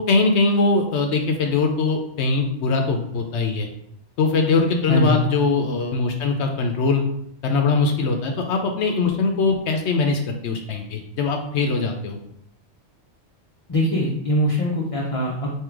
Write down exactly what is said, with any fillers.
कहीं न कहीं वो अ, देखिए फेल्योर तो कहीं बुरा तो होता ही है। तो फेल्योर के हाँ तुरंत जी। बाद जो अ, इमोशन का कंट्रोल करना बड़ा मुश्किल होता है। तो आप अपने इमोशन को कैसे मैनेज करते हो उस टाइम पे, जब आप फेल हो जाते हो? देखिए, इमोशन को क्या था अब